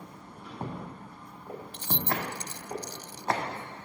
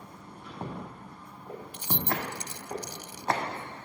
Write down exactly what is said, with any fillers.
(no speech)